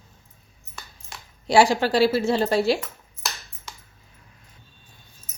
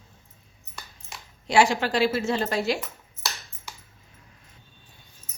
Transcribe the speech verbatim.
हे अशा प्रकारे पीठ झालं पाहिजे.